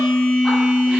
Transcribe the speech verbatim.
(no speech)